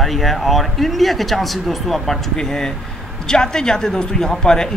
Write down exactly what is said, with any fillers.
है और इंडिया के चांसेस दोस्तों अब बढ़ चुके हैं। जाते जाते दोस्तों यहाँ पर